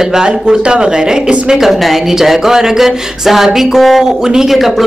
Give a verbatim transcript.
सलवार कुर्ता वगैरह इसमें कफनाया नहीं जाएगा। और अगर सहाबी को उन्हीं के कपड़ों